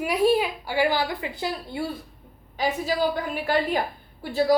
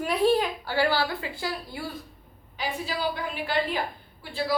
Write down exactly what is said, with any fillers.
नहीं है। अगर वहाँ पे फ्रिक्शन यूज़ ऐसी जगहों पे हमने कर दिया, कुछ जगहों